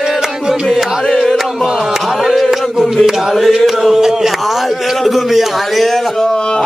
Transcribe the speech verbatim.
Gumi Hare Rama, Hare Gumi Hare Rama, Hare Gumi Hare Rama.